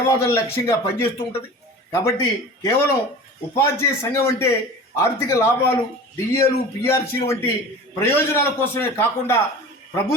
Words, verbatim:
సమాధాన లక్ష్యంగా పనిచేస్తూ ఉంటుంది. కాబట్టి కేవలం ఉపాధ్యాయ సంఘం అంటే ఆర్థిక లాభాలు, డిఏలు, పిఆర్సీలు వంటి ప్రయోజనాల కోసమే కాకుండా